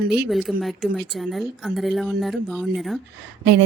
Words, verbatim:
అండి welcome back to my channel. అందరు ఎలా ఉన్నారు? బాగున్నారా? నేను